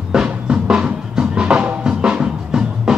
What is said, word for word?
(no speech)